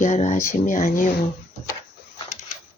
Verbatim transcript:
하루 아침이 아니오.